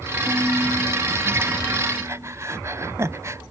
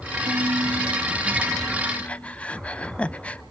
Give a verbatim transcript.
(no speech)